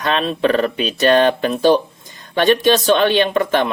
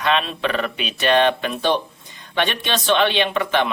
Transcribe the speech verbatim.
berbeda bentuk. Lanjut ke soal yang pertama.